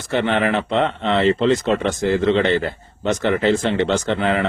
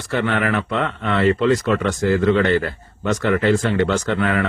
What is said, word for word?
ಭಾಸ್ಕರ್ ನಾರಾಯಣಪ್ಪ ಈ police quarters ಎದುರುಗಡೆ ಇದೆ. ಭಾಸ್ಕರ್ ಟೈಲ್ಸ್ ಅಂಗಡಿ ಭಾಸ್ಕರ್ ನಾರಾಯಣ